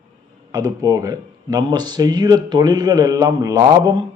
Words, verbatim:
அதுபோக நம்ம செய்கிற தொழில்கள் எல்லாம் லாபம்